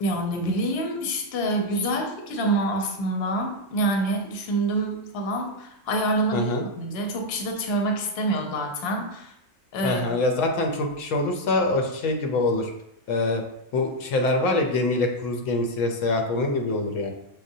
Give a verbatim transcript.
Ya ne bileyim işte güzel fikir ama aslında yani düşündüm falan Hı ayarlanabilir hı. bence. Çok kişi de çağırmak istemiyor zaten. Hı Ee, hı. Ya zaten çok kişi olursa o şey gibi olur. Ee, bu şeyler var ya, gemiyle, kruz gemisiyle seyahat, onun gibi olur yani.